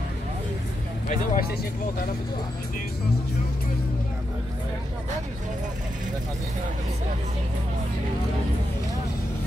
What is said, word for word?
Mas eu acho que você tinha que voltar na muito rápido. Vai fazer